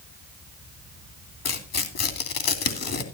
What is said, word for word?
(no speech)